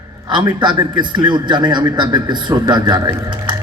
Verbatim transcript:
আমি তাদেরকে স্যালুট জানাই, আমি তাদেরকে শ্রদ্ধা জানাই।